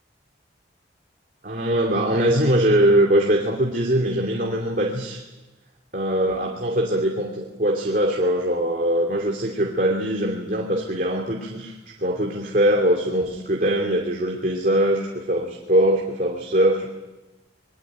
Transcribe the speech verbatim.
Euh, bah, en Asie, moi, je, bon, je vais être un peu biaisé, mais j'aime énormément Bali. Euh, après, en fait, ça dépend pourquoi tu y vas, tu vois. Genre, euh, moi, je sais que Bali, j'aime bien parce qu'il y a un peu tout. Tu peux un peu tout faire euh, selon ce que t'aimes. Il y a des jolis paysages, tu peux faire du sport, tu peux faire du surf.